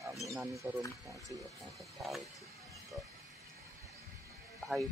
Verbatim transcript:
नानी को रूम पहुँची थाउची तो हाई